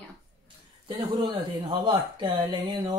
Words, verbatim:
Ja. Denne koronaen har vart uh, lenge nå.